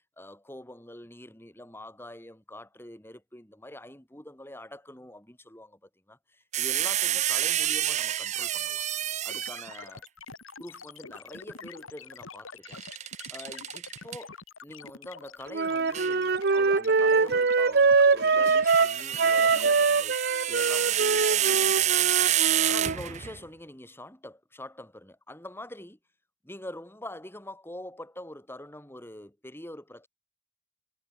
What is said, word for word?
அ கோபங்கள், நீர், நிலம், ஆகாயம், காற்று, நெருப்பு இந்த மாரி ஐம்பூதங்களையும் அடக்கணும் அப்படின்னு சொல்லுவாங்க பார்த்தீங்களா? இது எல்லாத்தையுமே கலை மூலியமா நம்ம கண்ட்ரோல் பண்ணலாம். அதுக்கான ப்ரூஃப் வந்து நெறைய பேர்கிட்ட இருந்து நான் பார்த்துருக்கேன். அ இப்போ நீங்க வந்து அந்த கலைய வந்து ஒரு அந்த கலைய ஒரு ப ஒரு இதா யூஸ் பண்ணி உங்களோட கோபங்கள் இதெல்லாம் வந்து கண்ட்ரோல் பண்றீங்க. ஆனா நீங்க ஒரு விஷயம் சொன்னீங்க, நீங்க ஷார்ட் டெம்ப் ஷார்ட் டெம்பர்ன்னு. அந்த மாதிரி நீங்க ரொம்ப அதிகமா கோவப்பட்ட ஒரு தருணம், ஒரு பெரிய ஒரு பிரச்சனை